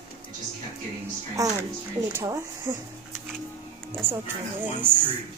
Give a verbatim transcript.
It just kept getting stranger um, and stranger. Can you tell? Guess I'll try this.